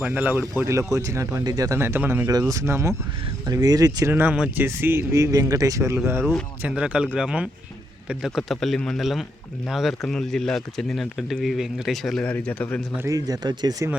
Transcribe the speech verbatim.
బండలాగుడు పోటీలోకి వచ్చినటువంటి జతను అయితే మనం ఇక్కడ చూస్తున్నాము. మరి వీరి చిరునామా వచ్చేసి వి వెంకటేశ్వర్లు గారు, చంద్రకల్ గ్రామం, పెద్ద కొత్తపల్లి మండలం, నాగర్ కర్నూలు జిల్లాకు చెందినటువంటి వి వెంకటేశ్వర్లు గారి జత ఫ్రెండ్స్. మరి జత వచ్చేసి